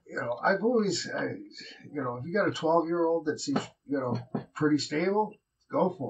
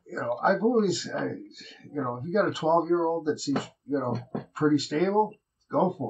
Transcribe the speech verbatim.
you know, I've always, I, you know, if you got a twelve-year-old that seems, you know, pretty stable, go for it.